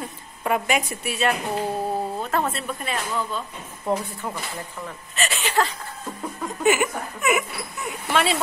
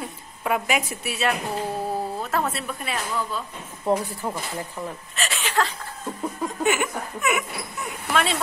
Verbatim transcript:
Prabek Citizen oh tahu masih berkenaan apa? Apa masih tahu kat kalian kalian? Mana